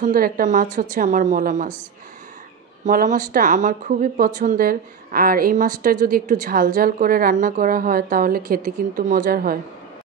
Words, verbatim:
সুন্দর একটা মাছ হচ্ছে আমার মলা মাছ। মলা মাছটা আমার খুবই পছন্দের, আর এই মাছটা যদি একটু ঝাল ঝাল করে রান্না করা হয় তাহলে খেতে কিন্তু মজার হয়।